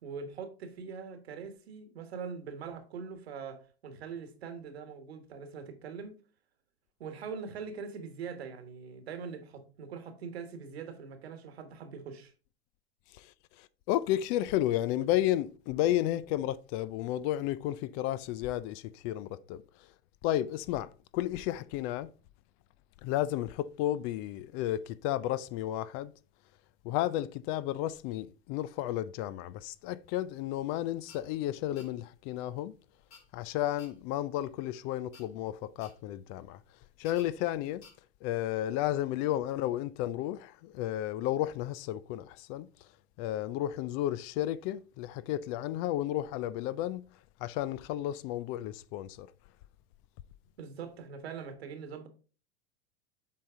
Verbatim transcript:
ونحط فيها كراسي مثلا بالملعب كله، ف ونخلي الستاند ده موجود بتاع الناس اللي هتتكلم. ونحاول نخلي كراسي بزياده، يعني دايما نبقى حط... نكون حاطين كراسي بزياده في المكان عشان لو حد حب يخش. اوكي، كثير حلو، يعني مبين مبين هيك مرتب، وموضوع انه يكون في كراسي زيادة اشي كثير مرتب. طيب اسمع، كل اشي حكيناه لازم نحطه بكتاب رسمي واحد، وهذا الكتاب الرسمي نرفعه للجامعة، بس تأكد انه ما ننسى اي شغلة من اللي حكيناهم عشان ما نضل كل شوي نطلب موافقات من الجامعة. شغلة ثانية، آه لازم اليوم انا وانت نروح، آه ولو رحنا هسه بكون احسن، آه نروح نزور الشركة اللي حكيت لي عنها، ونروح على بلبن عشان نخلص موضوع السبونسر. بالظبط، احنا فعلا محتاجين نظبط